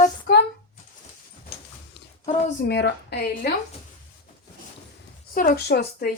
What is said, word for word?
розміру L, сорок шостий